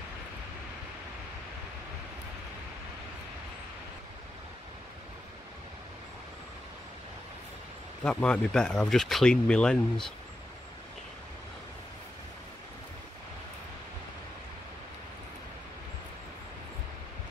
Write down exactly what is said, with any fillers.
That might be better. I've just cleaned my lens.